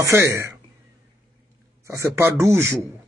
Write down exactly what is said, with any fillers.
faire. Ça, c'est pas douze jours.